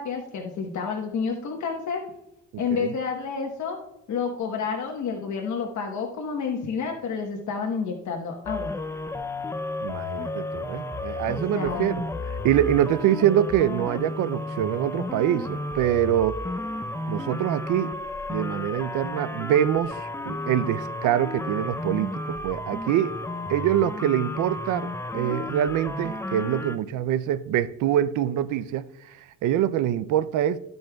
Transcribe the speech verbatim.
que necesitaban los niños con cáncer. En vez Ok. de darle eso, lo cobraron y el gobierno lo pagó como medicina, pero les estaban inyectando agua. Imagínate tú, ¿eh? Eh, A O eso me refiero. sea, Y, le- y no te estoy diciendo que no haya corrupción en otros países, pero nosotros aquí, de manera interna, vemos el descaro que tienen los políticos. Pues aquí, ellos lo que le importa eh, realmente, que es lo que muchas veces ves tú en tus noticias, ellos lo que les importa es